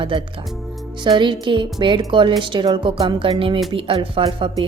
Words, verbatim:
मददगार। शरीर के बैड कोलेस्टेरॉल को कम करने में भी अल्फाल्फा पेय